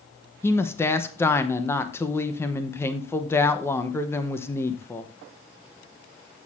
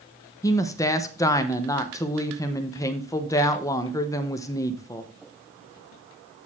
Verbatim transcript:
He must ask Dinah not to leave him in painful doubt longer than was needful.